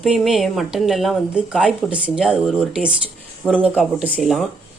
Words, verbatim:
எப்பயுமே மட்டன்லாம் வந்து காய் போட்டு செஞ்சால் அது ஒரு ஒரு டேஸ்ட். முருங்கைக்காய் போட்டு செய்யலாம்,